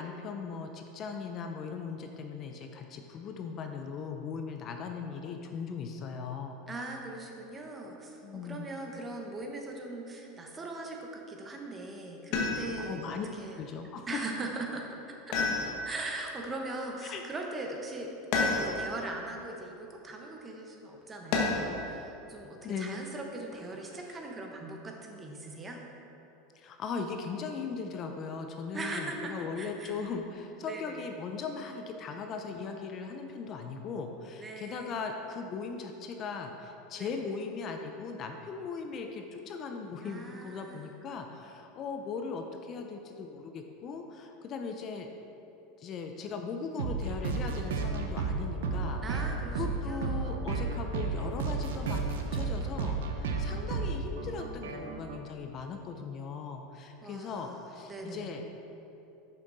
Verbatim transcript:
남편 뭐 직장이나 뭐 이런 문제 때문에 이제 같이 부부 동반으로 모임을 나가는 일이 종종 있어요. 아 그러시군요. 어 음. 그러면 그런 모임에서 좀 낯설어하실 것 같기도 한데 그럴 어 때 많이 어떻게 힘들죠. 어 그러면 그럴 때 혹시 이렇게 대화를 안 하고 이제 입을 꼭 다물고 계실 수는 없잖아요. 좀 어떻게 네. 자연스럽게 좀 대화를 시작하는 그런 방법 같은 게 있으세요? 아 이게 굉장히 힘들더라고요. 저는 제가 원래 좀 성격이 네. 먼저 막 이렇게 다가가서 이야기를 하는 편도 아니고 게다가 그 네. 모임 자체가 제 네. 모임이 아니고 남편 모임에 이렇게 쫓아가는 모임인 거다 아. 보니까 어 뭐를 어떻게 해야 될지도 모르겠고 그다음에 이제 이제 제가 모국어로 대화를 해야 되는 상황도 아니니까 아 그것도 그러시군요. 어색하고 여러 가지가 막 겹쳐져서 상당히 힘들었던 경우가 굉장히 많았거든요. 그래서 와 네네. 이제